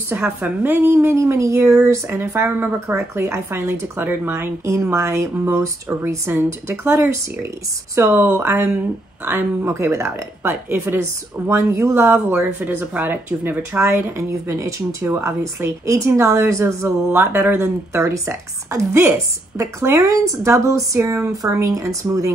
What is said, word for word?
to have for many, many, many years. And if I remember correctly, I finally decluttered mine in my most recent declutter series. So I'm I'm okay without it. But if it is one you love, or if it is a product you've never tried and you've been itching to, obviously eighteen dollars is a lot better than thirty-six dollars. This, the Clarins Double Serum Firming and Smoothing